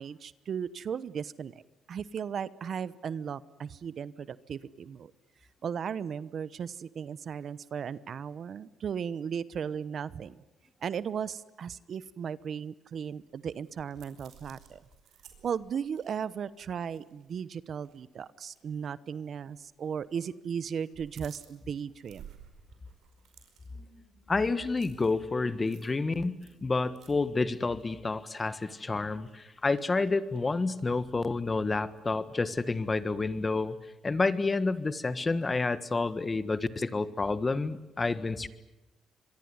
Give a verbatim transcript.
age to truly disconnect. I feel like I've unlocked a hidden productivity mode. Well, I remember just sitting in silence for an hour, doing literally nothing. And it was as if my brain cleaned the entire mental clutter. Well, do you ever try digital detox, nothingness, or is it easier to just daydream? I usually go for daydreaming, but full digital detox has its charm. I tried it once, no phone, no laptop, just sitting by the window. And by the end of the session, I had solved a logistical problem I'd been